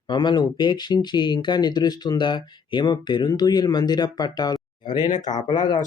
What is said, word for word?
మమ్మల్ని ఉపేక్షించి ఇంకా నిద్రిస్తుందా? ఏమో పెరుందుయిల్ మందిరపు పట్టాలు ఎవరైనా కాపలా